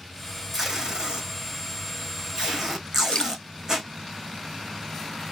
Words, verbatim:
(no speech)